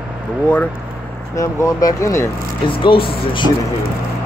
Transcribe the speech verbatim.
the water. Now I'm going back in there. It's ghosts and shit in here.